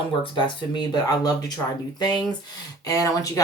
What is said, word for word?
works best for me, but I love to try new things, and I want you guys